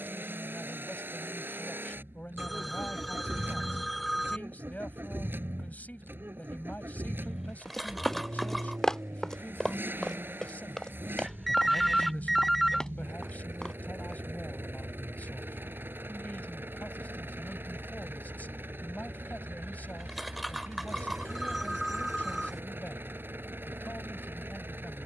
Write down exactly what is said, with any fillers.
or another wild-hearted one. James therefore conceived that he might safely persecute the church if he could communicate the saint. But let us listen. Perhaps he will tell us more about himself. Indeed, in the Protestants and Nonconformists, he might flatter himself that he was superior and free choice of rebellion. According to the Anglican